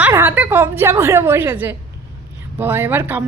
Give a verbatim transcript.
আর হাতে কবজা করে বসেছে বাবা। এবার কাম